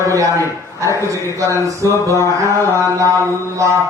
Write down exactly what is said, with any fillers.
বলি আমিন। আরেকটু জিকির করেন সুবহানাল্লাহ।